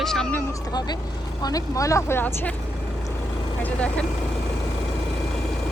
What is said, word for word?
সামনে মুছতে হবে, অনেক ময়লা হয়ে আছে। এই যে দেখেন